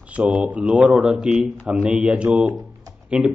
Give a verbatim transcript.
सो lower order की हमने यह जो